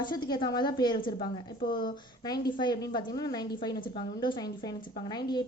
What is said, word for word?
வருஷத்துக்கு ஏற்ற மாதிரி தான் பேர் வச்சுருப்பாங்க. இப்போது நைன்ட்டி ஃபைவ் அப்படின்னு பார்த்தீங்கன்னா நைன்ட்டி ஃபைவ்னு வச்சுருப்பாங்க, விண்டோஸ் நைன்ட்டி ஃபைவ்னு வச்சுருப்பாங்க, நைன்ட்டி எயிட்